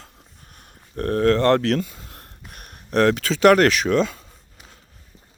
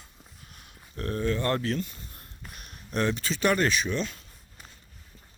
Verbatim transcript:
e, Albion. E, bir Türkler de yaşıyor.